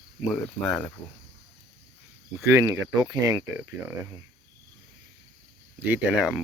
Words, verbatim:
มืดมาแล้วพูมันขึ้นนี่ก็ตกแห้งเติบพี่น้องเลยดีแต่น้ำ